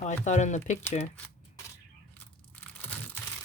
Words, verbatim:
how I thought in the picture.